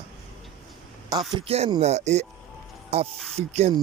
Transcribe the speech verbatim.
africaine et africaine